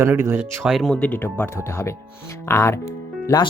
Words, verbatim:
জানুয়ারি দু হাজার ছয়ের মধ্যে ডেট অফ বার্থ হতে হবে। আর লাস্ট